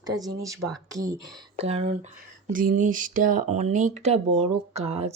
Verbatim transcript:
একটা জিনিস বাকি, কারণ জিনিসটা অনেকটা বড় কাজ।